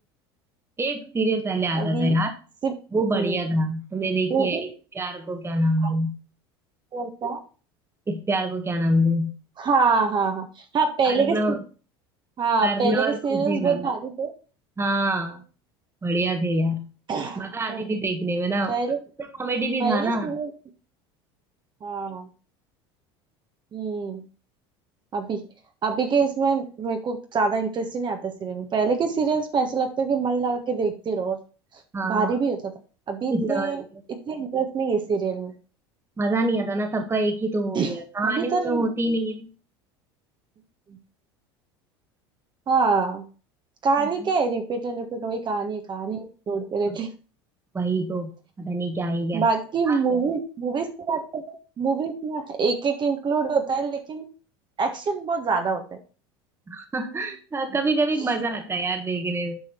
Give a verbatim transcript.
एक सीरियल पहले आता था अभी यार, सिर्फ वो बढ़िया था, तुमने वो देखी है, इस प्यार को क्या नाम दूं? कौन सा? इस प्यार को क्या नाम दूं? हाँ हाँ हाँ हाँ, पहले के अर्नव, हाँ पहले के अर्नव खुशी सीरियल्स बहुत का। भारी थे। हाँ, बढ़िया थे यार, मजा आती थी देखने में ना, पहले तो कॉमेडी भी था पहले ना। सीरियल, हाँ। हम्म। अभी अभी के इसमें मेरे को ज्यादा इंटरेस्ट ही नहीं आता सीरियल में। पहले के सीरियल्स में ऐसा लगता है कि मन लगा के देखते रहो, भारी हाँ, भी होता था। अभी इतने इतने इंटरेस्ट नहीं है सीरियल में। मजा नहीं आता ना, सबका एक ही तो हो गया, अभी कहानी तो उसमें होती ही नहीं है। हाँ, कहानी क्या है, रिपीट एंड रिपीट वही कहानी है, कहानी जोड़ते रहते हैं। वही तो, पता नहीं क्या ही क्या है। बाकी मूवी मूवीज की बात करें, मूवीज में एक एक इंक्लूड होता है, लेकिन एक्शन बहुत ज्यादा होता है। कभी कभी मजा आता है यार देखने में।